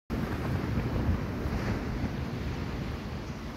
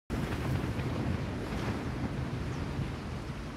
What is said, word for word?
(no speech)